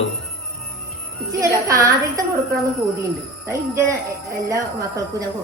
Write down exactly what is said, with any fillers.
ആദ്യത്തെ കൊടുക്കണമെന്ന് പൂതിയുണ്ട്. എല്ലാ മക്കൾക്കും ഞാൻ